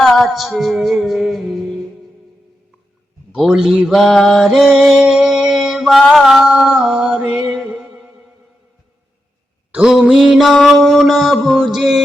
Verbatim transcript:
আছে বলিবারে বারে, তুমি নাও না বুঝে